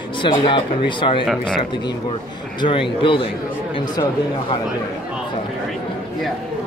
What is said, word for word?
set it up and restart it and uh, reset right. the game board during building, and so they know how to do it. So. Yeah.